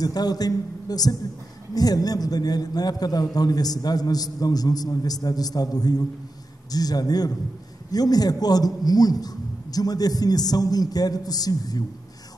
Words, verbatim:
Eu, tenho, eu sempre me relembro, Daniel, na época da, da universidade, nós estudamos juntos na Universidade do Estado do Rio de Janeiro, e eu me recordo muito de uma definição do inquérito civil.